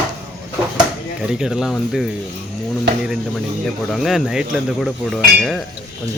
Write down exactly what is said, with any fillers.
கறிக்கடைலாம் வந்து மூணு மணி ரெண்டு மணிலேருந்தே போடுவாங்க, நைட்டில் இருந்து கூட போடுவாங்க. கொஞ்சம்